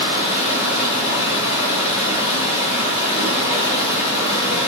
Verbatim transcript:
(no speech)